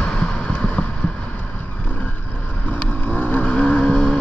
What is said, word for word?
(no speech)